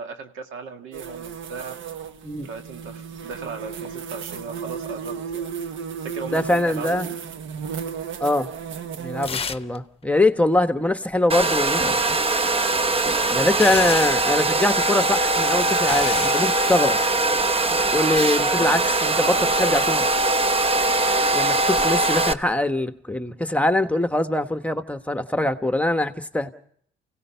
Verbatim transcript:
اخر كاس عالم ليه وبتاع دلوقتي انت داخل على ألفين وستة وعشرين خلاص قربت. ده فعلا ده اه يلعبوا ان شاء الله، يا ريت والله تبقى منافسه حلوه برضه. على فكره انا انا شجعت الكوره صح من اول كاس العالم، انت ممكن تستغرب تقول لي بالعكس انت بطل تشجع كوره. لما تشوف ميسي مثلا حقق الكاس العالم تقول لي خلاص بقى المفروض كده بطل اتفرج على الكوره. لا انا عكستها،